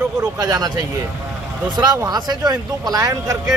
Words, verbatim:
को रोका जाना चाहिए। दूसरा, वहाँ से जो हिंदू पलायन करके